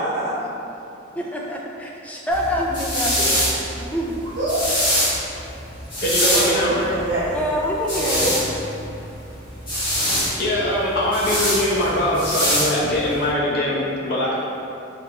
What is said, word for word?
Shut up, Can you let me know? Yeah, we can hear you. Yeah, um, I might be doing my brother something that didn't marry again, but